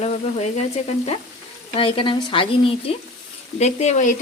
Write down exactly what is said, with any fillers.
ভালোভাবে হয়ে গেছে এখানটা। এখানে আমি সাজিয়ে নিয়েছি দেখতে। এবার এটা